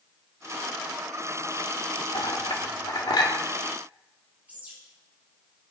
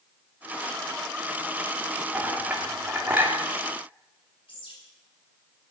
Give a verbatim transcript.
(no speech)